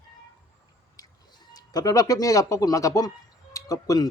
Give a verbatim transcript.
ครับสำหรับคลิปนี้ครับขอบคุณมากครับผมขอบคุณ